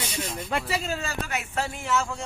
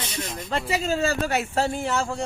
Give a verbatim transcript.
बच्चे के तो ऐसा नहीं, आप हो गया